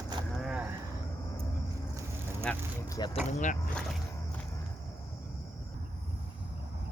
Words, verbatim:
Nah, enggak, kiatnya enggak.